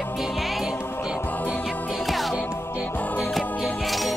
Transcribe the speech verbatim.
(no speech)